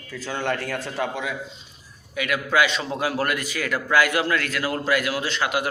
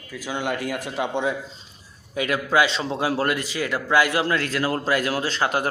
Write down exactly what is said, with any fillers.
পিছনে লাইটিং আছে। তারপরে এটা প্রাইস সম্পর্কে আমি বলে দিচ্ছি, এটা প্রাইসও আপনার রিজনেবল প্রাইসের মধ্যে সাত হাজার